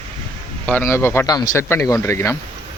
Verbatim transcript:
பாருங்கள் இப்போ பட்டாம் செட் பண்ணி கொண்டிருக்கிறோம்.